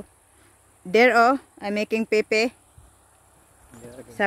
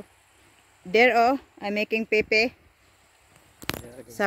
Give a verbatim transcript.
There oh, I'm making pepe.